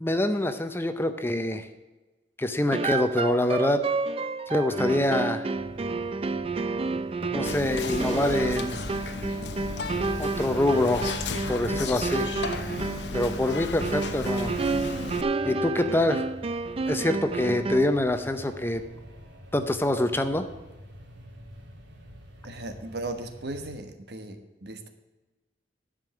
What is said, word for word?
Me dan un ascenso, yo creo que, que sí me quedo, pero la verdad sí me gustaría, no sé, innovar en otro rubro, por decirlo así. Pero por mí perfecto, hermano. ¿Y tú qué tal? ¿Es cierto que te dieron el ascenso que tanto estabas luchando? Ajá, bro, después de, de, de esta